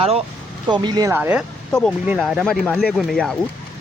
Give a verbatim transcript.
တော့တော်မီလင်းလာတယ်တော့ပုံမီလင်းလာတယ်ဒါမှဒီမှာလှည့်ခွင့်မရဘူး